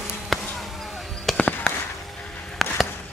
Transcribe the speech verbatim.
(no speech)